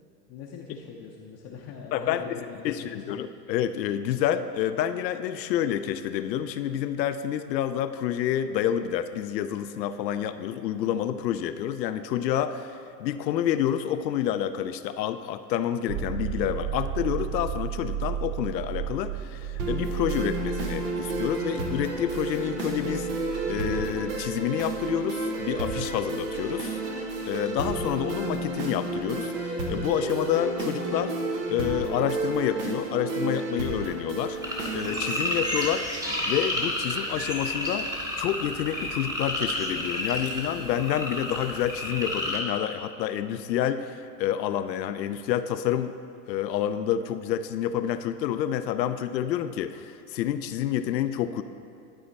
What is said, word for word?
Nesini keşfediyorsun mesela? Ha, ben de seni Anlatabiliyor muyum? keşfediyorum. Evet, e, güzel. E, ben genellikle şöyle keşfedebiliyorum. Şimdi bizim dersimiz biraz daha projeye dayalı bir ders. Biz yazılı sınav falan yapmıyoruz. Uygulamalı proje yapıyoruz. Yani çocuğa bir konu veriyoruz. O konuyla alakalı işte al- aktarmamız gereken bilgiler var. Aktarıyoruz. Daha sonra çocuktan o konuyla alakalı e, bir proje üretmesini istiyoruz. Ve ürettiği projenin ilk önce biz e, çizimini yaptırıyoruz. Bir afiş hazırlatıyoruz. E, daha sonra da onun maketini yaptırıyoruz. E, bu aşamada çocuklar e, araştırma yapıyor, araştırma yapmayı öğreniyorlar, e, çizim yapıyorlar ve bu çizim aşamasında çok yetenekli çocuklar keşfedebiliyorum. Yani inan benden bile daha güzel çizim yapabilen, hatta endüstriyel e, alanda, yani endüstriyel tasarım e, alanında çok güzel çizim yapabilen çocuklar oluyor. Mesela ben bu çocuklara diyorum ki, senin çizim yeteneğin çok